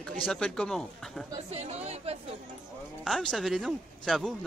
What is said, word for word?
Il s'appelle comment? Passéno et Passo. Ah, vous savez les noms? C'est à vous?